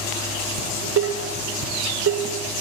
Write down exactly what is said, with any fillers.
(no speech)